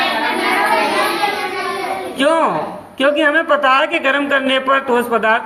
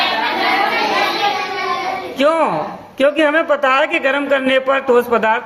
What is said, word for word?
क्यों? क्योंकि हमें पता है कि गर्म करने पर ठोस पदार्थ